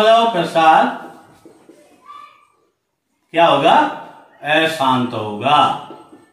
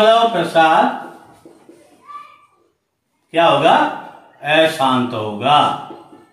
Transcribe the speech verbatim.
प्रसाद क्या होगा? अशांत होगा।